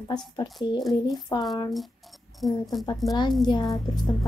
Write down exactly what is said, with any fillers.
tempat seperti Lily Farm, tempat belanja, terus tempat